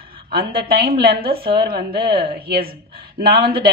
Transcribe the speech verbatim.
அந்த டைம்லேருந்து சார் வந்து he has நான் வந்து